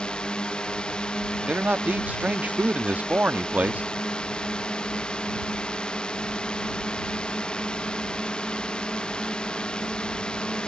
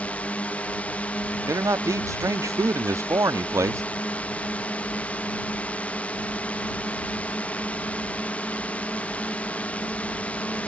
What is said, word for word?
Better not eat strange food in this foreigny place.